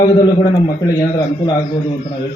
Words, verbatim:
ಭಾಗದಲ್ಲೂ ಕೂಡ ನಮ್ಮ ಮಕ್ಕಳಿಗೆ ಏನಾದರೂ ಅನುಕೂಲ ಆಗ್ಬೋದು ಅಂತ ನಾವು